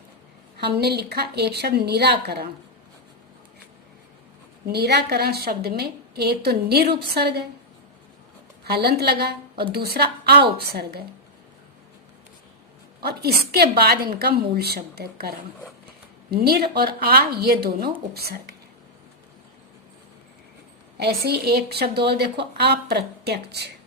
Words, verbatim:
हमने लिखा एक शब्द निराकरण। निराकरण शब्द में एक तो निर उपसर्ग है, हलंत लगा, और दूसरा आ उपसर्ग है, और इसके बाद इनका मूल शब्द है करण। निर और आ ये दोनों उपसर्ग है। ऐसे ही एक शब्द और देखो, अप्रत्यक्ष।